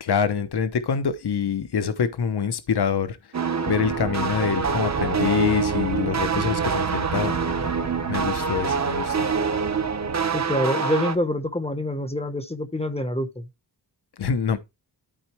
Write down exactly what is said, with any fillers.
Claro, yo entrené taekwondo y, y eso fue como muy inspirador ver el camino de él como aprendiz y los retos a los que se enfrentaba. Me gustó eso, me gustó. Sí, claro. Ya viendo de pronto como animes más grandes, ¿tú qué opinas de Naruto? No,